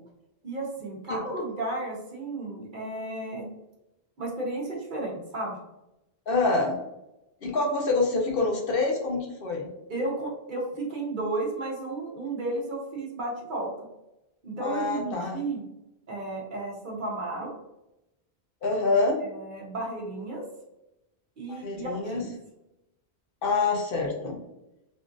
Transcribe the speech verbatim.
E assim, cada lugar, assim, é uma experiência diferente, sabe? Ah, e qual que você gostou? Você ficou nos três? Como que foi? Eu, co- eu fiquei em dois, mas um, um deles eu fiz bate e volta. Então, em Ah, tá. Juruti, é, é Santo Amaro, Aham. é Barreirinhas e, e Barreirinhas. Alquice. Ah, certo.